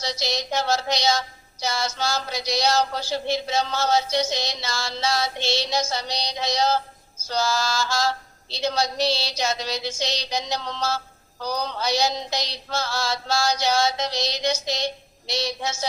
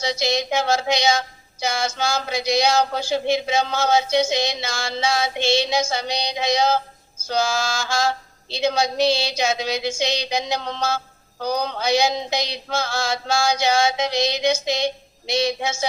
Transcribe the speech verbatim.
चेतवर्धय चास्मां प्रजया पशुभिर्ब्रह्मवर्चसेनान्नाथेन समेधय स्वाहा इदमग्ने जातवेदसे तन्नमम ओम अयन्त इद्म आत्मा जातवेदस्ते नेधस